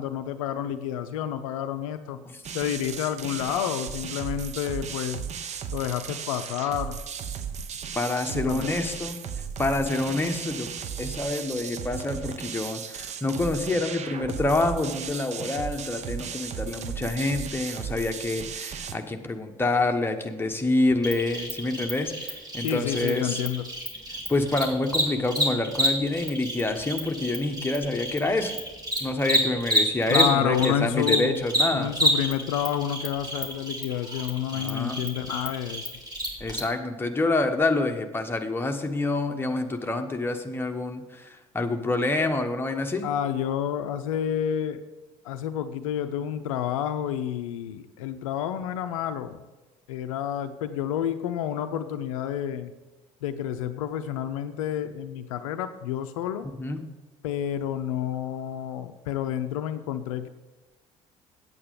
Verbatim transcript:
no te pagaron liquidación, no pagaron esto, te dirigiste a algún lado o simplemente pues lo dejaste pasar. Para ser honesto, para ser honesto, yo esa vez lo dejé pasar porque yo no conocía, era mi primer trabajo, el mundo laboral, traté de no comentarle a mucha gente, no sabía qué, a quién preguntarle, a quién decirle, ¿sí me entendés? Entonces, sí, sí, sí, entiendo. Pues para mí fue complicado como hablar con alguien de mi liquidación porque yo ni siquiera sabía que era eso. No sabía que me merecía claro, eso, no sabía que estaban mis derechos, nada. En su primer trabajo uno que va a saber de liquidación, uno no ah. entiende nada de eso. Exacto, entonces yo la verdad lo dejé pasar. ¿Y vos has tenido, digamos, en tu trabajo anterior has tenido algún, algún problema o alguna vaina así? Ah, yo hace, hace poquito yo tuve un trabajo y el trabajo no era malo. Era, pues yo lo vi como una oportunidad de, de crecer profesionalmente en mi carrera, yo solo, uh-huh. pero no... pero dentro me encontré